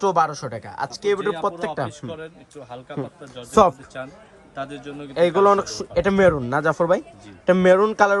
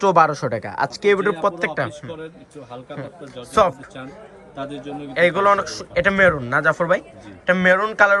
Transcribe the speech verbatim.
মাত্র বারোশো টাকা। আজকে এই ভিডিওর প্রত্যেকটা সফট তাদের জন্য এইগুলো অনেক, এটা মেরুন না জাফর ভাই, এটা মেরুন কালার